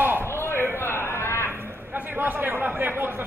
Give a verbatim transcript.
Oi hyvä! Käsi laskee kun lähtee putkasta.